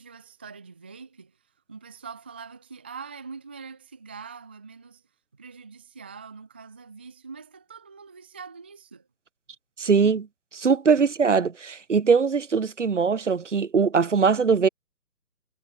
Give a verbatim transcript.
surgiu essa história de vape, um pessoal falava que ah, é muito melhor que cigarro, é menos prejudicial, não causa vício, mas tá todo mundo viciado nisso. Sim, super viciado. E tem uns estudos que mostram que o, a fumaça do vape